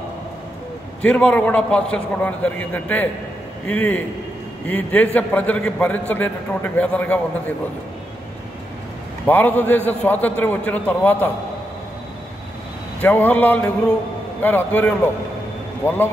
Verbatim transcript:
తీర్మానం కూడా పాస్ చేసుకోవడం జరిగిందంటే ఇది ఈ దేశ ప్రజలకి భరించలేనటువంటి వేదనగా ఉన్నది. ఈరోజు భారతదేశ స్వాతంత్ర్యం వచ్చిన తర్వాత జవహర్లాల్ నెహ్రూ గారి ఆధ్వర్యంలో వల్ల